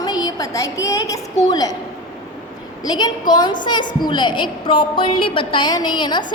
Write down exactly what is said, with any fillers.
हमें ये पता है कि ये एक स्कूल है, लेकिन कौन सा स्कूल है एक प्रॉपरली बताया नहीं है ना।